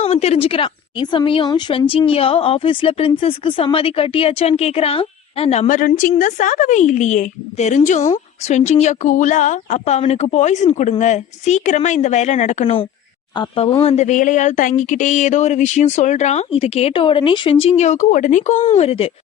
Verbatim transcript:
அவன் தெரிஞ்சுக்கிறான். ఈ சமயம் ஷுவன்ஜிங்யா ஆபீஸ்ல பிரின்சஸ்க்கு சமாதி கட்டியாச்சான்னு கேக்குறான். நம்ம ரென்சிங் தான் சாகவே இல்லையே. தெரிஞ்சும் ஷுவன்ஜிங்யா கூலா, அப்ப அவனுக்கு பாய்சன் கொடுங்க, சீக்கிரமா இந்த வேலை நடக்கணும். அப்பவும் அந்த வேலையால் தங்கிக்கிட்டே ஏதோ ஒரு விஷயம் சொல்றான். இது கேட்ட உடனே ஷுவன்ஜிங்யாவுக்கு உடனே கோவம் வருது.